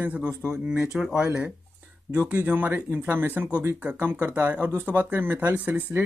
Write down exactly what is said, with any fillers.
दोस्तों natural oil है जो कि जो हमारे इन्फ्लामेशन को भी कम करता है। और दोस्तों बात करें मेथिल सैलिसिलेट